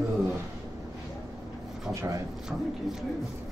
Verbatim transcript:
Uh, I'll try it. I think you do.